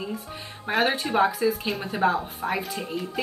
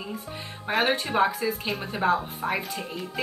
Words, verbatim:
things. My other two boxes came with about five to eight things.